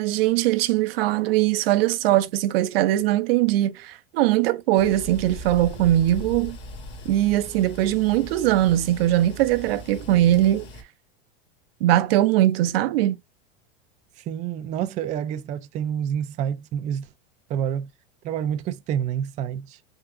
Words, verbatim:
Gente, ele tinha me falado isso, olha só, tipo assim, coisa que às vezes não entendia. Não, muita coisa, assim, que ele falou comigo. E, assim, depois de muitos anos, assim, que eu já nem fazia terapia com ele, bateu muito, sabe? Sim, nossa, é, a Gestalt tem uns insights, eles trabalham, trabalham muito com esse termo, né? Insight.